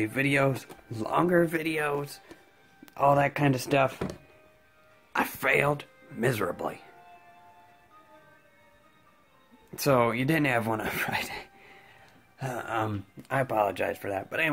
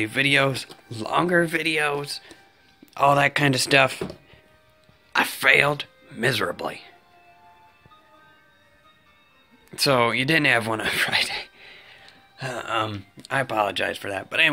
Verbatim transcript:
videos, longer videos, all that kind of stuff. I failed miserably. So you didn't have one on Friday. Uh, um, I apologize for that. But anyway.